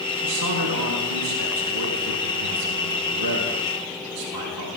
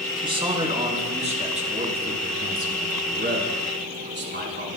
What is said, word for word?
She sauntered on a few steps toward the entrance of the road.